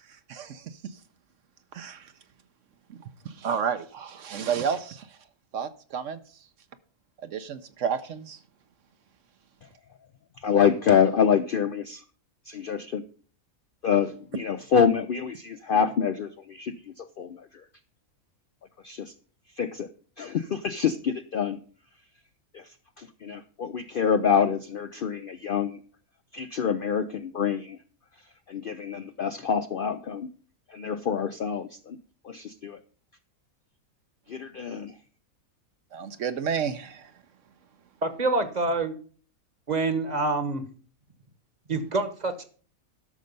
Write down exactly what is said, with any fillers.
All righty. Anybody else? Thoughts, comments, additions, subtractions? I like uh, I like Jeremy's suggestion. Uh, you know, full. Me- we always use half measures when we should use a full measure. Like, let's just fix it. Let's just get it done. If you know what we care about is nurturing a young future American brain and giving them the best possible outcome, and therefore ourselves, then let's just do it. Get her done. Sounds good to me. I feel like though, when um, you've got such